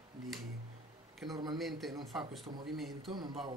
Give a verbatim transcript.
di, che normalmente non fa questo movimento, non va